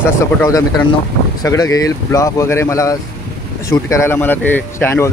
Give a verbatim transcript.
Support राहू द्या मित्रांनो. सगळं घेईल ब्लॉग वगैरे मला शूट करायला, मला ते स्टँड वगैरे